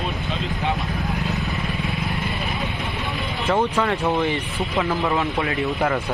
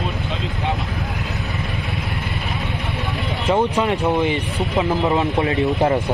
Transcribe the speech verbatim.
ચૌદસો ને ચોવીસ સુપર નંબર વન ક્વોલિટી ઉતારો સર.